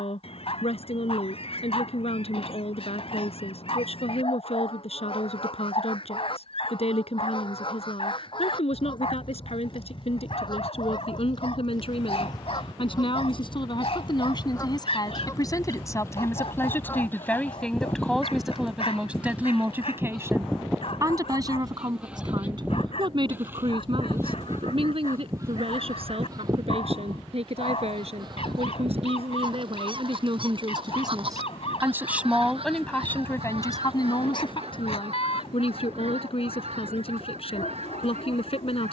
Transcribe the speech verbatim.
resting on loop and looking round him at all the bad places, which for him were filled with the shadows of departed objects, the daily companions of his life. Duncan was not without this parenthetic vindictiveness towards the uncomplimentary Miller, and now Missus Tulliver had put the notion into his head, it presented itself to him as a pleasure to do the very thing that would cause Mister Tulliver the most deadly mortification, and a pleasure of a complex kind, not made up of crude malice, but mingling with it the relish of self-approbation, make a diversion, one comes easily in their way and is no hindrance to business. And such small, unimpassioned revenges have an enormous effect in life, running through all degrees of pleasant infliction, blocking the fit men out